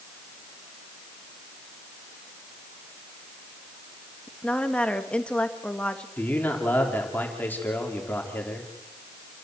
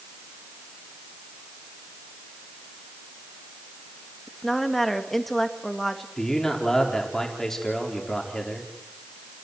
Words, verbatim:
It's not a matter of intellect or logic. Do you not love that white-faced girl you brought hither?